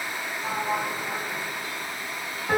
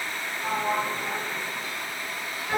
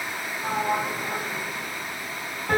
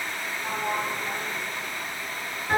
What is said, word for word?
(no speech)